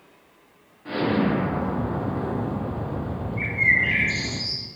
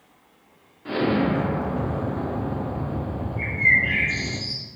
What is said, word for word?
(no speech)